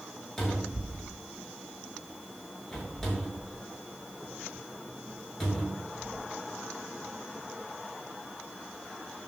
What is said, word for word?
(no speech)